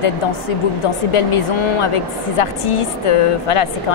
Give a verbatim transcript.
D'être dans ces, beaux, dans ces belles maisons avec ces artistes, euh, voilà, c'est quand